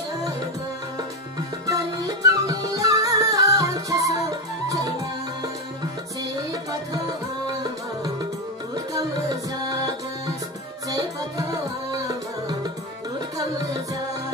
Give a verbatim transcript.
Say